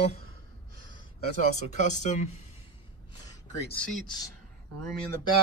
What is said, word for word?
That's also custom. Great seats, roomy in the back.